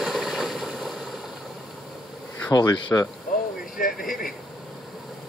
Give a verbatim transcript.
Holy shit. Holy shit, baby.